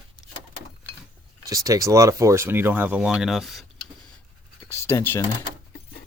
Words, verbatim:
Just takes a lot of force when you don't have a long enough extension.